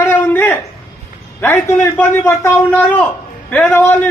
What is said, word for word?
ఉంది. రైతులు ఇబ్బంది పడతా ఉన్నారు, పేదవాళ్ళు